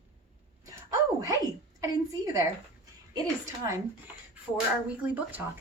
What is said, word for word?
Oh, hey, I didn't see you there. It is time for our weekly book talk.